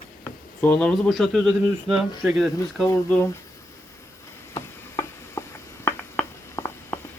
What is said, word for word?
Soğanlarımızı boşaltıyoruz etimiz üstüne. Şu şekilde etimizi kavurdum.